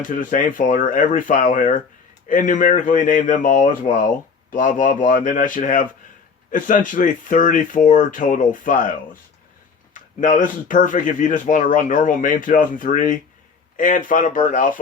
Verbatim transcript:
to the same folder, every file here, and numerically name them all as well, blah blah blah, and then I should have essentially thirty-four total files. Now this is perfect if you just want to run normal MAME two thousand three and Final Burn Alpha.